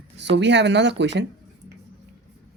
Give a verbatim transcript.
So we have another question.